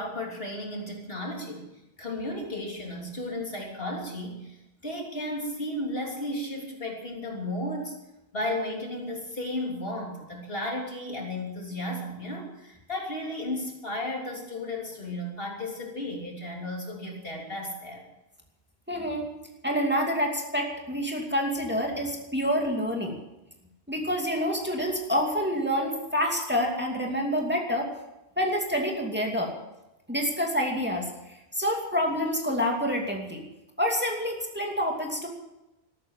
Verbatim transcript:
proper training in technology, communication, and student psychology, they can seamlessly shift between the modes while maintaining the same warmth, the clarity, and the enthusiasm. You know, that really inspired the students to you know participate and also give their best there. Mhm. And another aspect we should consider is pure learning. Because you know, students often learn faster and remember better when they study together, discuss ideas, solve problems collaboratively, or simply explain topics to